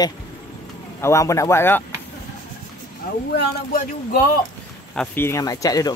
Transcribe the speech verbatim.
Awang pun nak buat tak? Awang nak buat juga. Afi dengan Mak Cat duduk